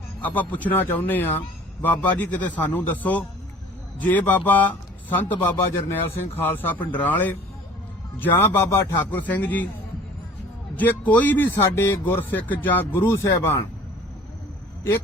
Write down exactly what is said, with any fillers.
ਆਪਾਂ ਪੁੱਛਣਾ ਚਾਹੁੰਦੇ ਆ ਬਾਬਾ ਜੀ ਕਿਤੇ ਸਾਨੂੰ ਦੱਸੋ ਜੇ ਬਾਬਾ ਸੰਤ ਬਾਬਾ ਜਰਨੈਲ ਸਿੰਘ ਖਾਲਸਾ ਪਿੰਡਰਾਂ ਵਾਲੇ ਜਾਂ ਬਾਬਾ ਠਾकुर ਸਿੰਘ ਜੀ ਜੇ ਕੋਈ ਵੀ ਸਾਡੇ ਗੁਰਸਿੱਖ ਜਾਂ ਗੁਰੂ ਸਾਹਿਬਾਨ